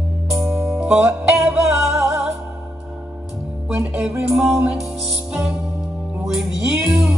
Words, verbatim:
forever. When every moment spent with you